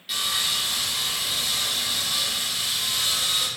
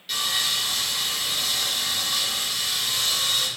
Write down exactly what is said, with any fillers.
(no speech)